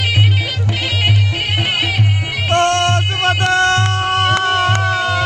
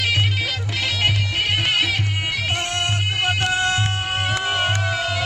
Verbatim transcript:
(no speech)